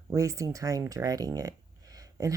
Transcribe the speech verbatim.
wasting time dreading it. And